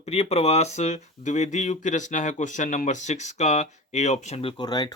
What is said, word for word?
प्रिय प्रवास द्विवेदी युग की रचना है क्वेश्चन नंबर सिक्स का ए ऑप्शन बिल्कुल राइट